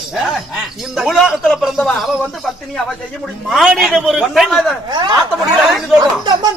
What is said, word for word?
இந்த உலகத்துல பிறந்தவ அவ வந்து பத்தினி அவ செய்ய முடியும் மாநில ஒரு மாத்த முடியாது.